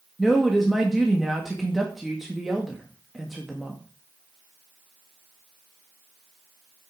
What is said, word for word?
"No, it is my duty now to conduct you to the elder," answered the monk.